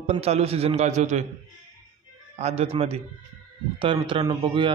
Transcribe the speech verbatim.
पण चालू सीझन गाजवतोय आदतमध्ये. तर मित्रांनो बघूया